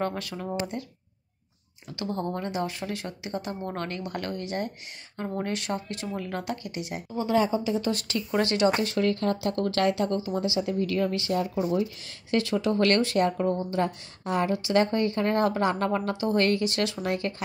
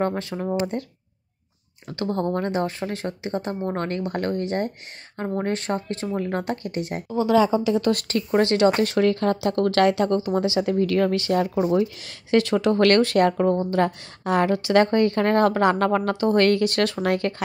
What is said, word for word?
আমার সোনা বাবাদের। তো ভগবানের দর্শনে সত্যি কথা মন অনেক ভালো হয়ে যায় আর মনের সব কিছু মলিনতা কেটে যায়। তো বন্ধুরা এখন থেকে তো ঠিক করেছি যতই শরীর খারাপ থাকুক যাই থাকুক তোমাদের সাথে ভিডিও আমি শেয়ার করবই, সে ছোট হলেও শেয়ার করবো বন্ধুরা। আর হচ্ছে দেখো এখানে রান্না বান্না তো হয়েই গেছিলো, সোনাইকে